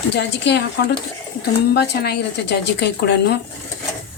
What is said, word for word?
ಜಾಜಿಕಾಯಿ ಹಾಕೊಂಡ್ರೆ ತುಂಬ ಚೆನ್ನಾಗಿರುತ್ತೆ ಜಾಜಿಕಾಯಿ ಕೂಡ